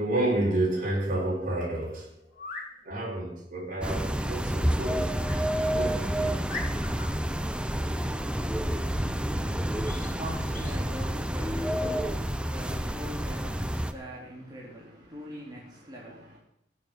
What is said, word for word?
The one with the time travel paradox. I haven't, but I have listened to it. That incredible, truly next level.